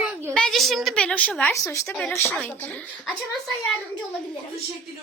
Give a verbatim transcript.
Bence şimdi Beloş'u ver. Sonuçta evet, Beloş'un oyuncu. Açamazsan yardımcı olabilirim.